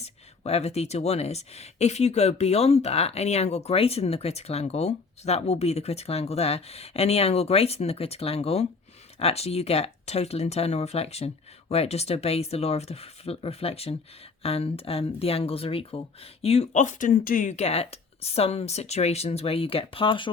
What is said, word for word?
wherever theta one is. If you go beyond that, any angle greater than the critical angle, so that will be the critical angle there, any angle greater than the critical angle, actually you get total internal reflection, where it just obeys the law of the reflection and um, the angles are equal. You often do get some situations where you get partial